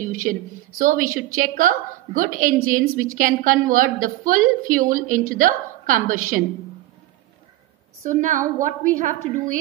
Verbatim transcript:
solution. So we should check a good engines which can convert the full fuel into the combustion. So now what we have to do is